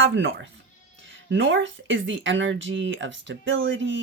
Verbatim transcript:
have North. North is the energy of stability,